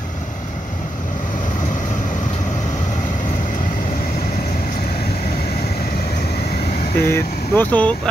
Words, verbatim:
ਤੇ ਦੋਸਤੋ